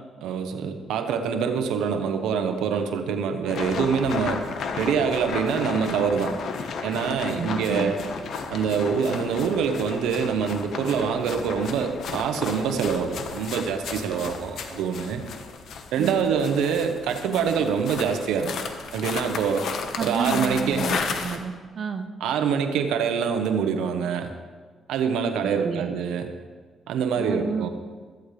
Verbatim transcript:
அ ச பார்க்குற அத்தன பேருக்கும் சொல்றேன் நம்ம அங்க போறோம், அங்க போறோம்ன்னு சொல்லிட்டு ம வேற எதுவுமே நம்ம ரெடி ஆகல அப்டின்னா நம்ம தவறு தான். ஏன்னா, இங்க அந்த ஊ அந்த ஊர்களுக்கு வந்து நம்ம அந்த பொருள வாங்குறப்போ ரொம்ப காசு ரொம்ப செலவாகும். ரொம்ப ஜாஸ்தி செலவாகும். அது ஒண்ணு. ரெண்டாவது வந்து கட்டுப்பாடுகள் ரொம்ப ஜாஸ்தியா இருக்கும். எப்டின்னா, இப்போ ஒரு ஆறு அதுதான் மணிக்கே கேட்க வந்தேன். ஆ. ஆறு மணிக்கே கடையெல்லாம் வந்து மூடிருவாங்க. அதுக்கு மேல கடை ம். இருக்காது. அந்த மாரி ம். இருக்கும்.